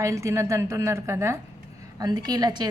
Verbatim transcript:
oil తినద్దు అంటున్నారు కదా, అందుకే ఇలా చే